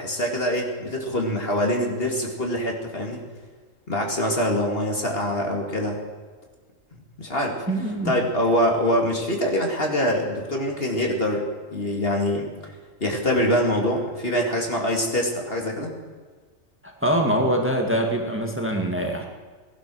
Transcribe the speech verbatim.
تحسها كده ايه، بتدخل من حوالين الضرس في كل حتة، فاهمني؟ بعكس مثلا لو مية ساقعة او كده، مش عارف. طيب هو هو مش في تقريبا حاجة الدكتور ممكن يقدر ي- يعني يختبر بقى الموضوع في باين حاجة اسمها ايس تيست او حاجة زي كده؟ اه ما هو ده ده بيبقى مثلا